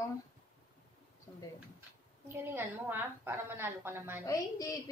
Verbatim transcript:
Sandali. Galingan mo ha, para manalo ka naman. Ay, hindi.